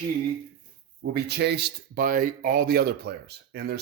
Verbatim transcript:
she will be chased by all the other players. And there's